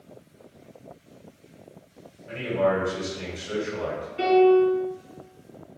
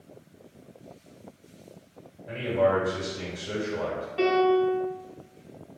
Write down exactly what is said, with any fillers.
Many of our existing social activities